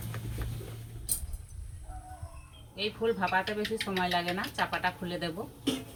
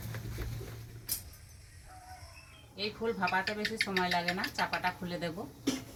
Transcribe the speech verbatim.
এই ফুল ভাপাতে বেশি সময় লাগে না, চাপাটা খুলে দেব।